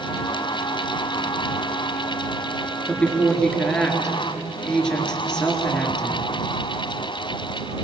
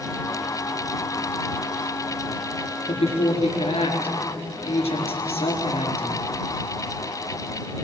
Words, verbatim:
But before he could act, Ajax himself had acted.